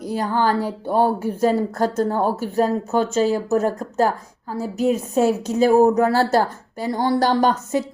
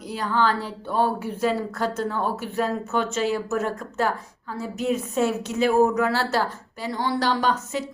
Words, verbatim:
ihanet, o güzelim kadını, o güzelim kocayı bırakıp da hani bir sevgili uğruna da, ben ondan bahsetmiyorum.